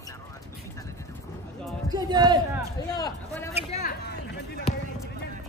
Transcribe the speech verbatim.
Laruan kita lagi ada. Ayo, ayo. Apa nama dia?